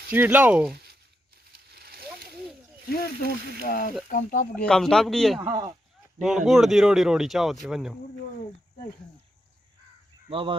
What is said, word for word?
चीड़ लाओ चीड़ तो कम टप गई कम टप गई है हां गुड़ दी रोड़ी रोड़ी चाहो ते वन्यो बाबा